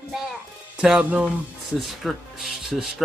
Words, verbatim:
Tell them to subscribe.